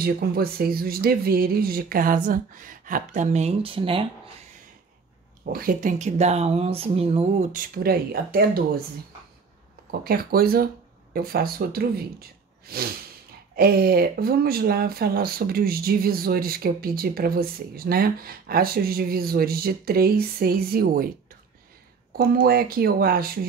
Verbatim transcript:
dividir com vocês os deveres de casa rapidamente, né? Porque tem que dar onze minutos por aí, até doze. Qualquer coisa eu faço outro vídeo. É, vamos lá falar sobre os divisores que eu pedi para vocês, né? Acho os divisores de três, seis e oito. Como é que eu acho os